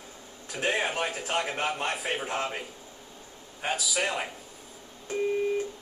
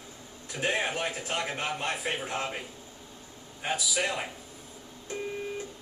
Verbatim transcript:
Today I'd like to talk about my favorite hobby. That's sailing.